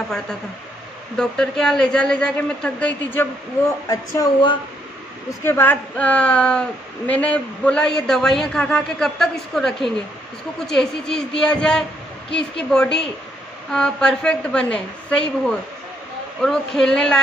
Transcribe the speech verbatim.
पड़ता था। डॉक्टर के यहाँ ले जा ले जा के मैं थक गई थी। जब वो अच्छा हुआ उसके बाद आ, मैंने बोला ये दवाइयाँ खा खा के कब तक इसको रखेंगे, इसको कुछ ऐसी चीज़ दिया जाए कि इसकी बॉडी परफेक्ट बने, सही हो और वो खेलने लायक